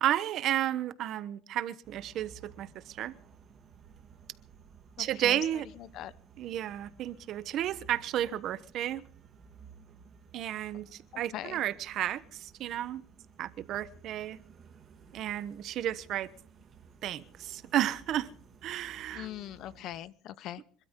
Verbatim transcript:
I am um, having some issues with my sister. Okay, I'm sorry to Today, hear that. yeah, thank you. Today is actually her birthday, and I sent her Okay. a text, you know, happy birthday, and she just writes thanks. Mm, okay, okay.